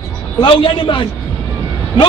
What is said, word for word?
Hello, any man? No